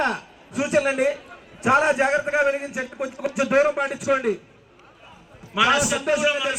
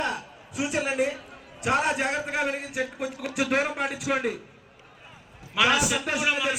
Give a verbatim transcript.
సూచనలండి, చాలా జాగ్రత్తగా వెలిగించండి, కొంచెం కొంచెం దూరం పాటించుకోండి. మన సంతోషంగా